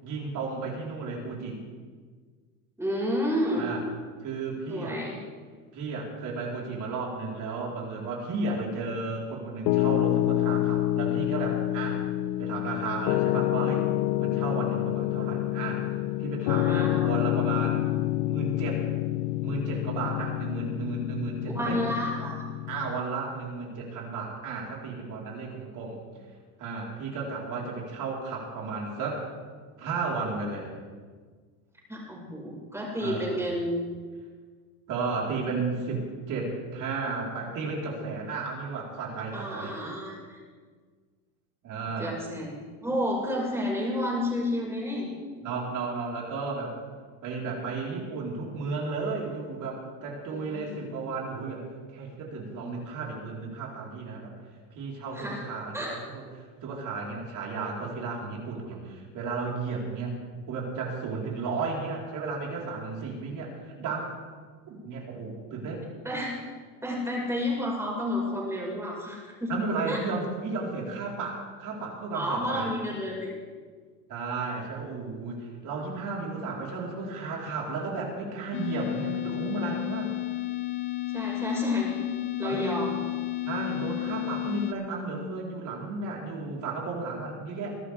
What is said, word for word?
ยิงตรงไปที่นู่นเลยฟูจิ อือ่ามคือพี่อ่ะสวยพี่อ่ะเคยไปฟูจิมารอบหนึ่งแล้วบังเอิญว่าพี่อ่ะไปเจอคนคนหนึ่งเช่ารถซุปเปอร์คาร์ขับแล้วพี่ก็แบบอ่ะไปถามราคามาเลยใช่ปะว่าเฮ้ยมันเช่าวันหนึ่งประมาณเท่าไหร่อ่ะพี่ไปถาอ่มนะวันาละประมาณหมื่นเจ็ดหมื่นเจ็ดกว่าบาทนะหนึ่งหมื่นหนึ่งหมื่นหนึ่งหมื่นเจ็ดไม่วันละเหรออ่าวันละหนึ่งหมื่นเจ็ดพันบาทอ่าถ้าตีเป็นวันนั้นเลขกลมๆอ่าพี่ก็กะว่าจะไปเช่าขับประมาณสักห้าวันไปเลยอ่ะโอ้โหก็ตีอ่เป็นเงิานก็ตีเป็นสิบเจ็ดห้าไปตีเป็นเกือบแสนอ่ะเอางี้ดีกว่าสะใจอ่าสะใจอ่าอ่าอ่เกือบแสานโอ้โหเกือบแสนนี่วันชิวๆเลยนี่เนาะเนาะเนาะแล้วก็แบบไปแบบไปญี่ปุ่นทุกเมืองเลยอยู่แบบกระจุอืยเลยสิบกว่ามวันโอ้โหแบบแค่คิดก็ตื่นลองนึกภาพดิคือนึกภาพตามพี่นะแบบพี่เช่าซุปเปอร์คาร์ใช่ป่ะซุปเปอร์ซุปเปอร์คาร์อย่างเงี้ยฉายากอซิล่าของญี่ปุ่นเงี้ยเวลาเราเหยียบอย่างเงี้ยโอ้แบบจากศูนย์ถึงร้อยอย่างเงี้ยใช้เวลาไปแค่สามถึงสี่วิเงี้ยดังเงี้ยโอ้โหตื่นเต้น แต่แต่แต่แต่ญี่ปุ่นเขากำหนดความเร็วหรือเปล่าคะอ่ะไม่เป็นไรพี่ยอมพี่ยอมเสียค่าปรับค่าปรับเพื่อคอ๋อวามสะใจเพราะเรามีเงินเลยได้ใช่โอ้ยเราคิดภาพดิอุตส่าห์ไปเช่ารถซุปเปอร์คาร์ขับแล้วก็แบบไม่กล้าเหยียบอย่างเงี้ยมันจะคุ้มอะไรใช่ปะใช่ใช่ใช่เราเออยอมใช่โดนค่าปรับนิดนึงอะไรตังค์เหลือเฟืออยู่หลังเนี่ยอยู่ฝากระโปรงหลังอ่ะเยอะแยะ